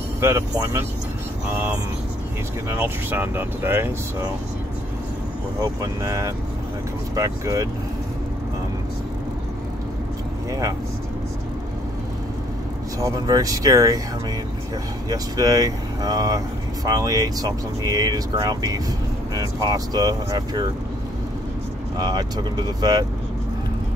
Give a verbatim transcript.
vet appointment. Um, he's getting an ultrasound done today, so we're hoping that that comes back good. Um, yeah. It's all been very scary. I mean, yesterday, uh, he finally ate something. He ate his ground beef and pasta after uh, I took him to the vet